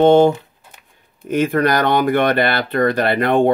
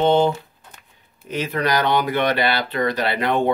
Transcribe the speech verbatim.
Ethernet on-the-go adapter that I know works.